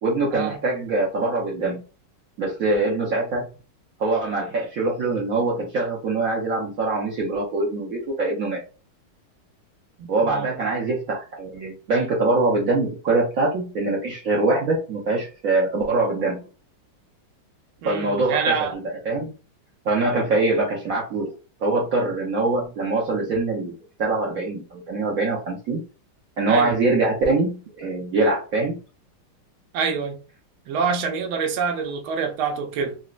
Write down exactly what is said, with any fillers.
وابنه كان اه. محتاج تبرع بالدم. بس ابنه ساعتها هو ما لحقش يروح له، لان هو كان شغفه ان هو عايز يلعب مصارعه ونسي مراته وابنه وبيته، فابنه مات. وهو بعدها كان عايز يفتح يعني بنك تبرع بالدم في القريه بتاعته، لان مفيش غير واحده ما فيهاش تبرع بالدم. امم فالموضوع يعني فشل بقى، فاهم؟ فانا كان فقير بقى، كانش معاه فلوس. فهو اضطر ان هو لما وصل لسن ال سبعة وأربعين او ثمانية وأربعين او خمسين، ان هو ايوه عايز يرجع تاني آه، يلعب، فاهم؟ ايوه ايوه، اللي هو عشان يقدر يساعد القريه بتاعته كده.